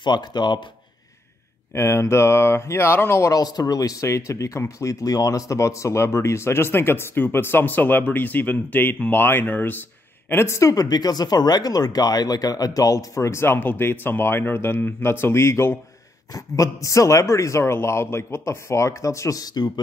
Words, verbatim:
fucked up. And, uh, yeah, I don't know what else to really say, to be completely honest, about celebrities. I just think it's stupid. Some celebrities even date minors. And it's stupid because if a regular guy, like an adult, for example, dates a minor, then that's illegal. But celebrities are allowed. Like, what the fuck? That's just stupid.